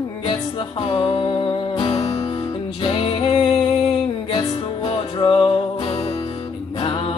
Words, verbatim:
gets the home, and Jane gets the wardrobe.